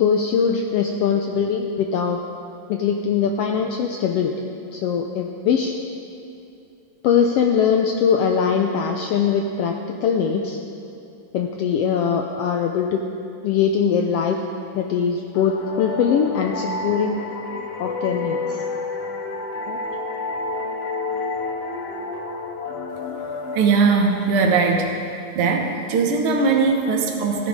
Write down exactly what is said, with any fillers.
pursued responsibly without neglecting the financial stability. So, a wish person learns to align passion with practical needs can create uh, are able to creating a life that is both fulfilling and securing of their needs. Right? Yeah, you are right. That choosing the money first often